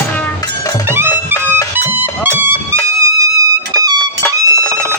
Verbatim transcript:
(no speech)